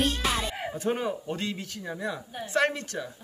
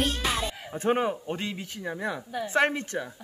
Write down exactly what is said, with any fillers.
아, 저는 어디 밑이냐면 네. 쌀 밑자.